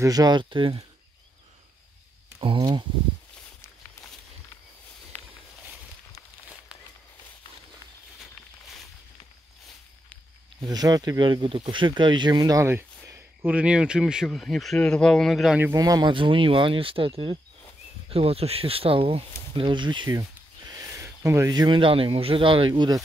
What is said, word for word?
Żarty. O. Żarty, biorę go do koszyka, idziemy dalej. Kurde, nie wiem, czy mi się nie przerwało nagranie, bo mama dzwoniła, niestety. Chyba coś się stało, ale odrzuciłem. Dobra, idziemy dalej, może dalej uda